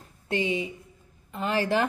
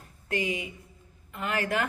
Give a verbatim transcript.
ਤੇ ਆ ਇਹਦਾ